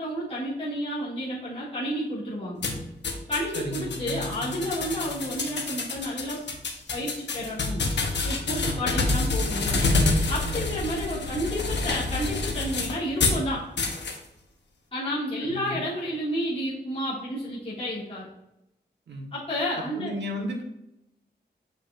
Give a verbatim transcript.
அவங்க தனித்தனியா வந்து என்ன பண்ணா கணினி கொடுத்துருவாங்க. கணினி கொடுத்து அதுல வந்து அவங்க வந்து என்ன பண்ணா நல்லா பயிற்சி பெறணும், ஸ்கூல் காலேஜ்லாம் போகணும் அப்படிங்கிற மாதிரி ஒரு கண்டிப்பு கண்டிப்பு தன்மைலாம் இருக்கும் தான். ஆனால் எல்லா இடங்களிலுமே இது இருக்குமா அப்படின்னு சொல்லி கேட்டா இருக்காது. அப்ப நீங்க வந்து